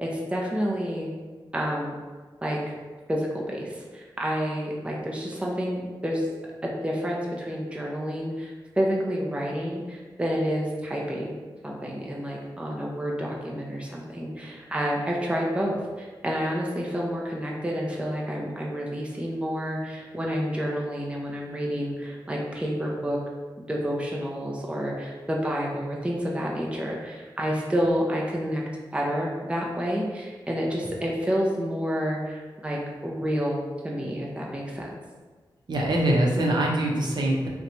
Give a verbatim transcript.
It's definitely, um, like, physical base. I like, there's just something there's a difference between journaling, physically writing, than it is typing something in, like, on a Word document or something. Um, I've tried both, and I honestly feel more connected and feel like I'm I'm releasing more when I'm journaling and when I'm reading, like, paper book devotionals or the Bible or things of that nature. I still I connect better that way, and it just it feels more, like, real to me, if that makes sense. Yeah, it is, and I do the same